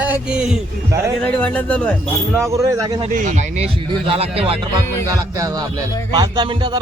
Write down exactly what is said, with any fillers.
जागेसाठी भांडण चालू आहे. भांडण करू रे जागेसाठी काही नाही. शेड्यूल जा लागते, वॉटर पार्क पण जा लागते आपल्याला. पाच दहा मिनिटाचा